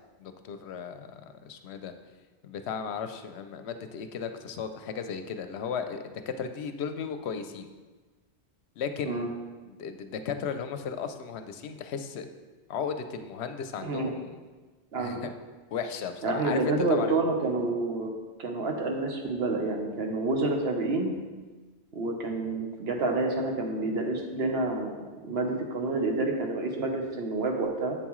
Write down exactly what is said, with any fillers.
دكتور آه، اسمه ايه ده بتاع معرفش م- مادة ايه كده، اقتصاد حاجة زي كده، اللي هو الدكاترة دي دول بيبقوا كويسين، لكن مم. د- الدكاترة اللي هم في الأصل مهندسين تحس عقدة المهندس عندهم آه. وحشة بصراحة. احنا عارف انت الدكاترة طبعا. بتوعنا كانوا كانوا أتقل ناس في البلد، يعني كانوا وزراء سابقين. وكان جات عليا سنة كان بيدرس لنا مادة القانون الإداري، كان رئيس مجلس النواب وقتها.